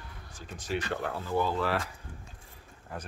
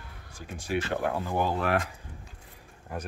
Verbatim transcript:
So you can see it's got that on the wall there. As